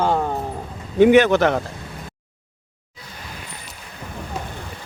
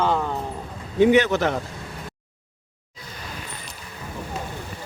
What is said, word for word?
ನಿಮಗೆ ಗೊತ್ತಾಗುತ್ತೆ.